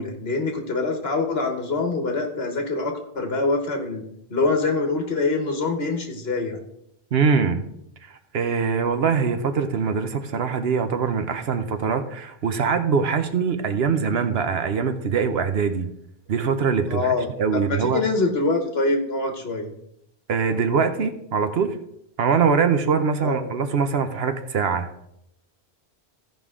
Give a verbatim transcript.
لاني كنت بدات اتعود على النظام وبدات اذاكر اكتر بقى وافهم اللي هو زي ما بنقول كده ايه النظام بيمشي ازاي يعني. امم إيه والله، هي فترة المدرسة بصراحة دي يعتبر من أحسن الفترات. وساعات بوحشني أيام زمان بقى، أيام ابتدائي وإعدادي. دي الفترة اللي بتوحشني اه قوي، طب ما اللي تيجي هو ننزل دلوقتي طيب نقعد شويه. آه، دلوقتي على طول. أو أنا ورايا مشوار مثلا اه أخلصه مثلا في حركة ساعة.